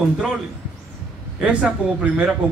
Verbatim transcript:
controlen. Esa como primera conclusión.